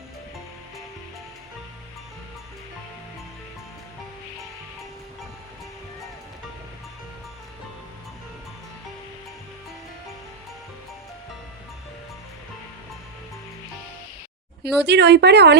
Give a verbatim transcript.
নদীর ওই পারে অনেক